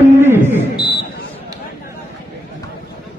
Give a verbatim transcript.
English.